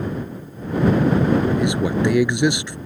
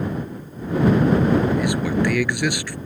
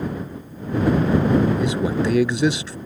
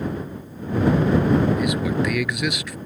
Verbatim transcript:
is what they exist for.